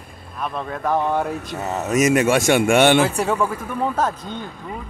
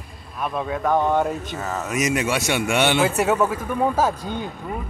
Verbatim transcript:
Ah, o bagulho é da hora, hein, tio. Ah, o negócio andando. Depois você vê o bagulho tudo montadinho, tudo.